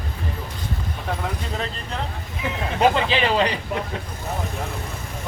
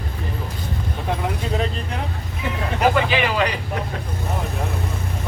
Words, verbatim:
ફટાકડા નથી ભરાઈ ગયા ત્યારે બપોર ક્યારે હોય